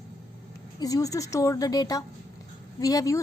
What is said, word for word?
is used to store the data. We have used